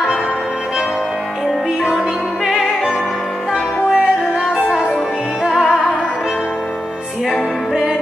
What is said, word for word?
El violín me da cuerdas a su vida, siempre